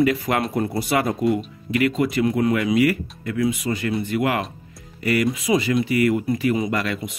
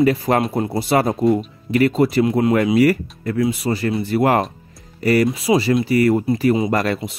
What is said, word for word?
Des fois me kon comme ça donc il côté me kon moi mieux et puis me songe me dit waouh et me songe me té on bagay comme ça